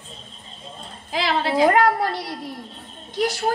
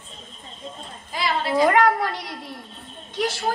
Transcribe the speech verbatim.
এই আমাদের রামমণি দিদি কি